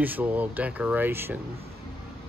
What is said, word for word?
Usual decoration.